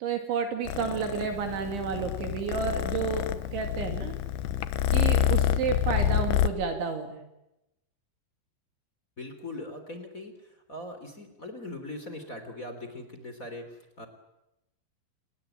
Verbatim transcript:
तो एफर्ट भी कम लग रहे हैं बनाने वालों के भी, और जो कहते हैं ना कि उससे फायदा उनको ज्यादा हो रहा है। बिल्कुल अ, कहीं न कहीं अ, इसी मतलब एक रिवॉल्यूशन स्टार्ट हो गया। आप देखिए कितने सारे अ